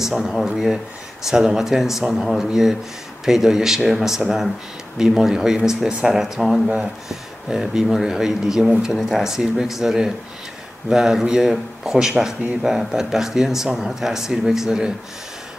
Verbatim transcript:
انسان‌ها، روی سلامت انسان‌ها، روی پیدایش مثلا بیماری‌های مثل سرطان و بیماری‌های دیگه ممکنه تأثیر بگذاره و روی خوشبختی و بدبختی انسان‌ها تأثیر بگذاره.